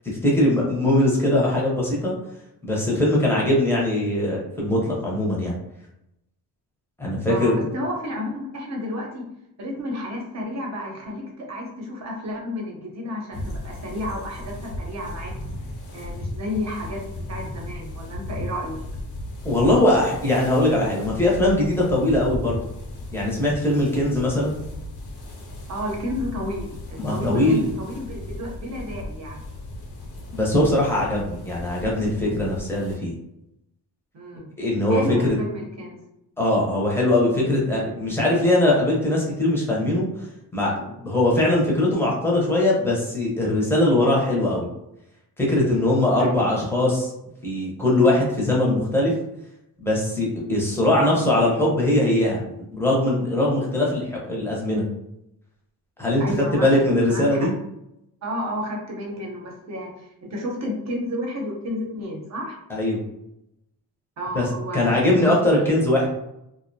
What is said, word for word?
تفتكري م memories كده أو حاجات بسيطة؟ بس الفيلم كان عاجبني يعني في المطلق عمومًا يعني. أنا آه، فاكر. بس هو في العموم إحنا دلوقتي رتم الحياة السريع بقى يخلّيك ت عايز تشوف أفلام من الجديدة عشان تبقى سريعة وأحداثها سريعة معاك، آآ مش زي حاجات بتاعة زمان، والّا أنت إيه رأيك؟ والله هو أح يعني هاقول لِك على حاجة، ما في أفلام جديدة طويلة أوي برضه، يعني سمعتِ فيلم الكنز مثلًا؟ آه، الكنز طويل، ما طويل طويل. طويل ب بدو بلا داعي يعني. بس هو بصراحة عجبني، يعني عجبني الفكرة نفسها اللي فيه. إمم، إن هو حلو فكرة فيلم الكنز. آه، هو حلو أوي فكرة أ مش عارف ليه أنا قابلت ناس كتير مش فاهمينه، مع هو فعلًا فكرته معقدة شوية، بس الرسالة اللي وراها حلوة أوي. فكرة إن هم أربع أشخاص في كل واحد في زمن مختلف، بس الصراع نفسه على الحب هي هياها، رغم إن رغم اختلاف الح الأزمنة. هل أنتِ خدتِ أيوه، بالِك من معاك الرسالة حق. دي؟ آه، آه، خدت بالي منه، بس آه، أنت شُفت الكنز واحد والكنز اتنين صح؟ أيوه. بس آه، هو كان عاجبني أكتر الكنز واحد.